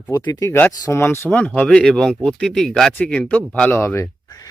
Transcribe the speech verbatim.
প্রতিটি গাছ সমান সমান হবে এবং প্রতিটি গাছই কিন্তু ভালো হবে।